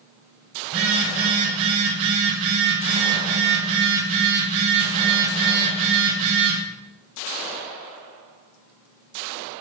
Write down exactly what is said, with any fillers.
(no speech)